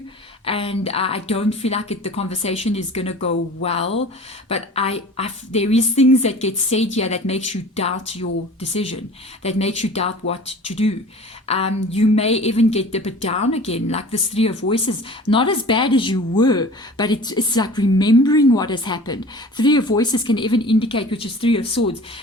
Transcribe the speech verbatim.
and uh, I don't feel like it, the conversation is gonna go well, but I, I, there is things that get said here that makes you doubt your decision, that makes you doubt what to do. Um, you may even get a bit down again, like this Three of Voices, not as bad as you were, but it's, it's like remembering what has happened. Three of Voices can even indicate, which is Three of Swords,